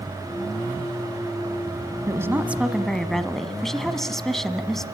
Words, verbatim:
It was not spoken very readily, for she had a suspicion that Miss